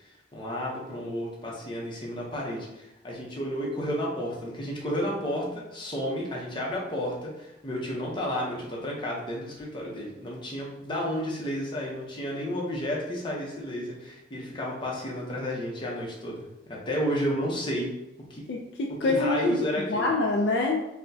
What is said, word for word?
um lado para um outro, passeando em cima da parede. A gente olhou e correu na porta. No que a gente correu na porta, some, a gente abre a porta, meu tio não tá lá, meu tio tá trancado dentro do escritório dele. Não tinha da onde esse laser sair, não tinha nenhum objeto que saia desse laser. E ele ficava passeando atrás da gente a noite toda. Até hoje eu não sei o que, que, que, o que raios era aquilo. Barra, né?